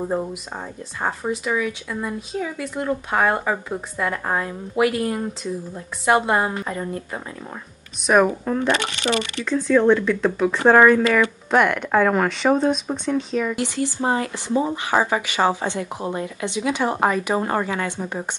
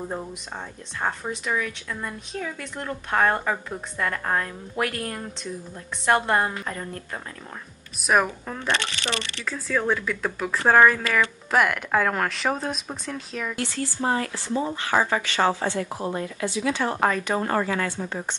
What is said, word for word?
those I just have for storage. And then here, this little pile are books that I'm waiting to like sell them. I don't need them anymore. So on that shelf you can see a little bit the books that are in there, but I don't want to show those books in here. This is my small hardback shelf, as I call it. As you can tell, I don't organize my books